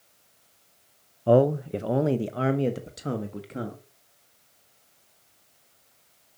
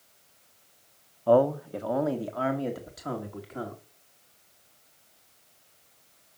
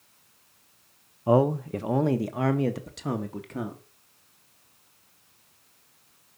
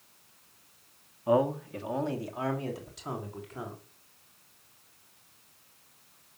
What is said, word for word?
Oh, if only the Army of the Potomac would come!